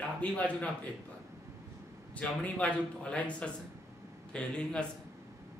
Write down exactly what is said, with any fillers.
ડાબી બાજુના પેજ પર જમણી બાજુ ટો લાઇન હશે, ફેલિંગ હશે,